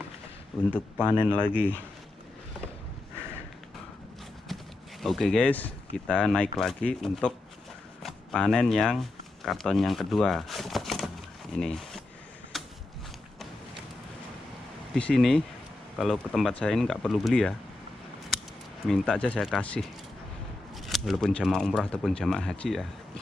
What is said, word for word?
untuk panen lagi. Oke guys, kita naik lagi untuk panen yang karton yang kedua. Ini di sini kalau ke tempat saya ini nggak perlu beli ya, minta aja saya kasih, walaupun jamaah umrah ataupun jamaah haji ya.